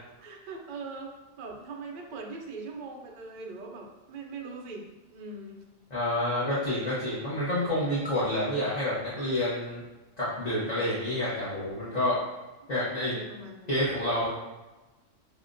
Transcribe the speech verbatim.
เออแบบทำไมไม่เปิดยี่สิบสี่ชั่วโมงไปเลยหรือว่าแบบไม่ไม่รู้สิอืมอ่าก็จริงก็จริงเพราะมันก็คงมีกฎแหละไม่อยากให้แบบนักเรียนกลับดึกอะไรอย่างนี้กันแต่โอ้โหมันก็แบบในเออประมาณนั้นเคสของเรา